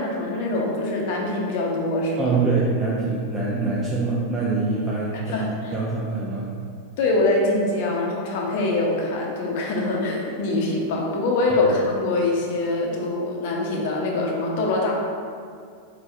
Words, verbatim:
是那种就是男频比较多，是吗？嗯，对，男频男男生嘛，那你一般在央视看吗？对，我在晋江，然后长配也有看，就可能女频吧。不过我也有看过一些就男频的那个什么《逗乐大》。